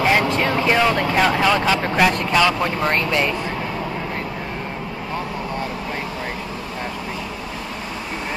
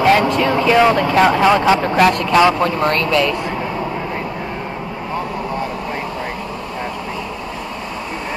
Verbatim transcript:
And two killed in cal helicopter crash at California Marine Base.